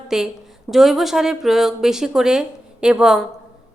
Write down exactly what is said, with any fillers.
জৈব সারের প্রয়োগ বেশি করে এবং